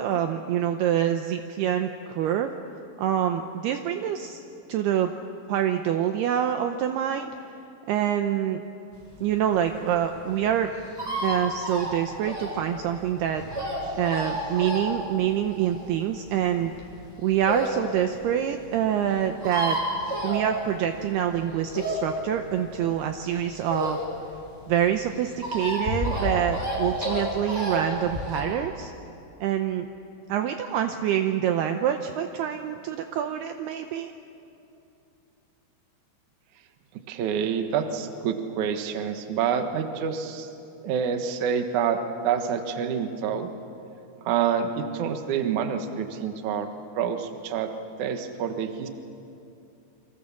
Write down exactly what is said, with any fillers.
um, you know, the Zipfian curve. Um, this brings us to the pareidolia of the mind, and you know, like uh, we are uh, so desperate to find something that uh, meaning, meaning in things, and we are so desperate uh, that we are projecting a linguistic structure into a series of very sophisticated but ultimately random patterns. And are we the ones creating the language by trying to decode it, maybe? Okay, that's good questions, but I just uh, say that that's a chilling thought, and it turns the manuscripts into a prose chat test for the history.